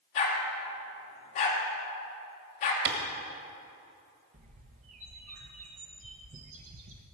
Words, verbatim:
(no speech)